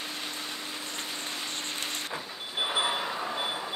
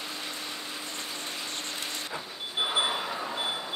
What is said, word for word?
(no speech)